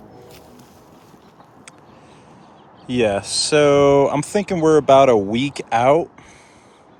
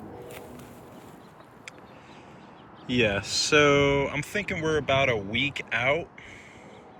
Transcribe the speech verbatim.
Yeah, so I'm thinking we're about a week out.